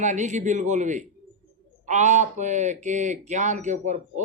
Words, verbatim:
नहीं कि बिल्कुल भी आपके ज्ञान के ऊपर